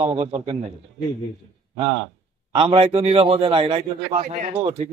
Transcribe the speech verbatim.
আমাকে দরকার নেই। হ্যাঁ আমরাই তো নিরাপদে নাই, রাইতে বাসায় থাকবো ঠিক।